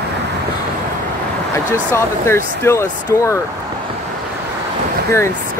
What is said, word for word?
I just saw that there's still a store here in Scotland.